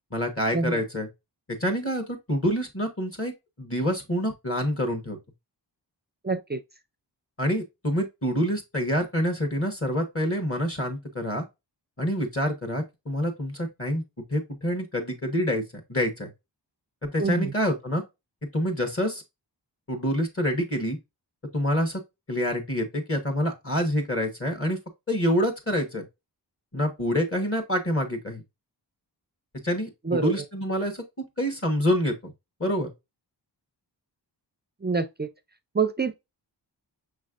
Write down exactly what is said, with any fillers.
मला काय हं, हं. करायचंय? त्याच्याने काय होतं टू डू लिस्ट ना तुमचा एक दिवस पूर्ण प्लॅन करून ठेवतो. नक्कीच. आणि तुम्ही टू डू लिस्ट तयार करण्यासाठी ना सर्वात पहिले मन शांत करा आणि विचार करा, की तुम्हाला तुमचा टाईम कुठे-कुठे आणि कधी-कधी द्यायचा आहे द्यायचा आहे. तर हं, त्याच्याने हं. काय होतं ना, की तुम्ही जसंच टू डू लिस्ट रेडी केली, तर तुम्हाला असं क्लॅरिटी येते, की आता मला आज हे करायचं आहे आणि फक्त एवढंच करायचंय. ना पुढे काही, ना पाठीमागे काही. त्याच्याने टू डू बरोबर. लिस्टने तुम्हाला असं खूप काही समजून घेतो. बरोबर. नक्कीच. मग ती